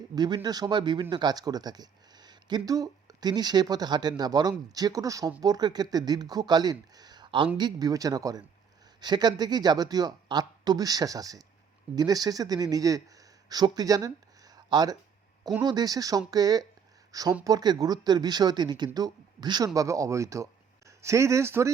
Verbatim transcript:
বিভিন্ন সময় বিভিন্ন কাজ করে থাকে, কিন্তু তিনি সেই পথে হাঁটেন না, বরং যে কোনো সম্পর্কের ক্ষেত্রে দীর্ঘকালীন আঙ্গিক বিবেচনা করেন। সেখান থেকেই যাবতীয় আত্মবিশ্বাস আসে। দিনের শেষে তিনি নিজে শক্তি জানেন, আর কোনো দেশের সঙ্গে সম্পর্কের গুরুত্বের বিষয়ে তিনি কিন্তু ভীষণভাবে অবহিত। সেই দেশ ধরেই